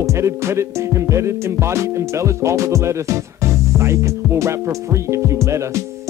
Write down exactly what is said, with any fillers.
Headed, credit, embedded, embodied, embellished, all for the lettuce. Psych, we'll rap for free if you let us.